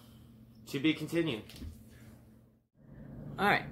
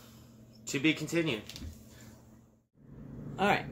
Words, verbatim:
To be continued. All right.